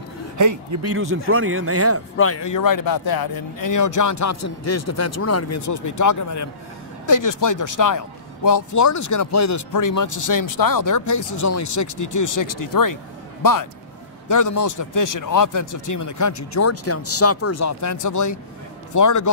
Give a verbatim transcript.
Hey, you beat who's in front of you, and they have. Right, you're right about that. And, and you know, John Thompson, to his defense, we're not even supposed to be talking about him. They just played their style. Well, Florida's going to play this pretty much the same style. Their pace is only sixty-two sixty-three, but they're the most efficient offensive team in the country. Georgetown suffers offensively. Florida goes